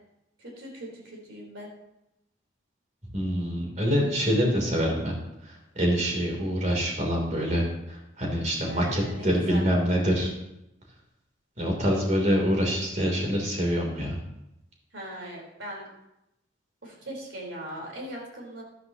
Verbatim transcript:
Kötü kötü kötüyüm ben. Hmm, öyle şeyleri de severim ben. El işi, uğraş falan böyle. Hani işte Ha, ne makettir, güzel. bilmem nedir. Yani o tarz böyle uğraş isteyen şeyleri seviyorum ya. Ha, ben of keşke ya en yatkınlığı